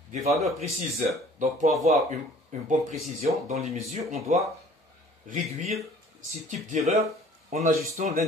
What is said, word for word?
des valeurs précises. Donc pour avoir une, une bonne précision dans les mesures, on doit réduire ces types d'erreurs en ajustant l'indice.